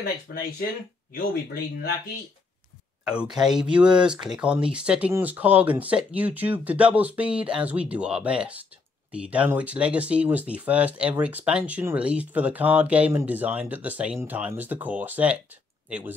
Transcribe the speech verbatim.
An explanation, you'll be bleeding lucky. Okay viewers, click on the settings cog and set YouTube to double speed as we do our best. The Dunwich Legacy was the first ever expansion released for the card game and designed at the same time as the core set. It was